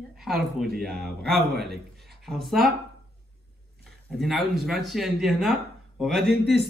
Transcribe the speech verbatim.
حرفوليا. برافو عليك حفصة. غادي نعاود نجمع هادشي عندي هنا وغادي نديس